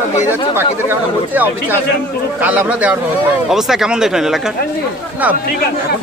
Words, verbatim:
নিয়ে যাচ্ছে, বাকিদেরকে আমরা বলছি অফিসে আসুন, কাল আমরা দেওয়ার ব্যবস্থা। অবস্থা কেমন দেখলেন এলাকার? না এখন